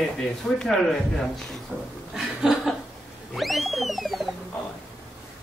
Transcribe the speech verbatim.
네, 소개팅하려고 했더니 아무 짓이 있어가지고.